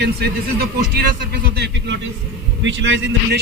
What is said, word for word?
This is the posterior surface of the epiglottis, which lies in the relation